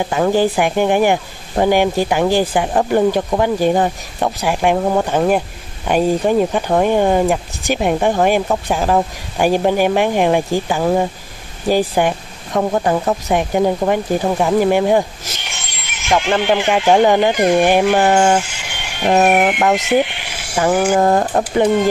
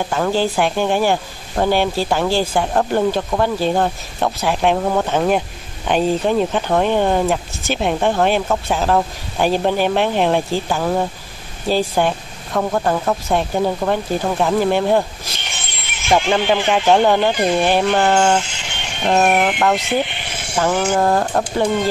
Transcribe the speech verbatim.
Tặng dây sạc nha cả nhà. Bên em chỉ tặng dây sạc ốp lưng cho cô bác anh chị thôi. Cốc sạc này không có tặng nha. Tại vì có nhiều khách hỏi nhập ship hàng tới hỏi em cốc sạc đâu. Tại vì bên em bán hàng là chỉ tặng dây sạc, không có tặng cốc sạc, cho nên cô bác anh chị thông cảm giùm em ha. Cọc năm trăm k trở lên đó thì em uh, uh, bao ship tặng uh, ốp lưng